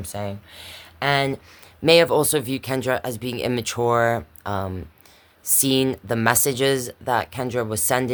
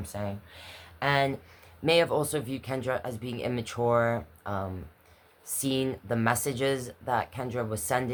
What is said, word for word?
I'm saying, and may have also viewed Kendra as being immature, um, seeing the messages that Kendra was sending.